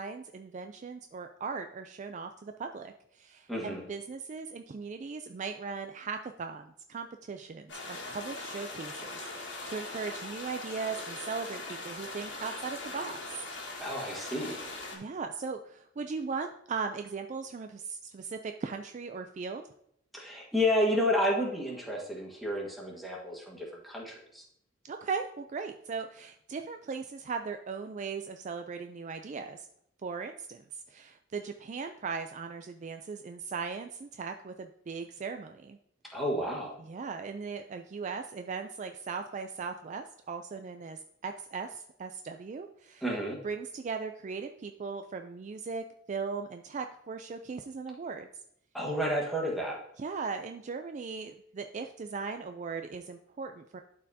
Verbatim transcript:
designs, inventions, or art are shown off to the public. And Hmm. businesses and communities might run hackathons, competitions, or public showcases to encourage new ideas and celebrate people who think outside of the box. Oh, I see. Yeah. So, would you want um, examples from a p- specific country or field? Yeah, you know what? I would be interested in hearing some examples from different countries. Okay, well, great. So, different places have their own ways of celebrating new ideas. For instance, the Japan Prize honors advances in science and tech with a big ceremony. Oh, wow. Yeah, in the uh, U S, events like South by Southwest, also known as X S S W, Hmm. brings together creative people from music, film, and tech for showcases and awards. Oh, right. I've heard of that. Yeah, in Germany, the I F Design Award is important for